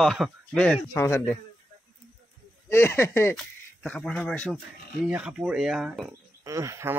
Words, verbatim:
Be, sama deh. Eh, tak kapur apa sih? Iya kapur ya.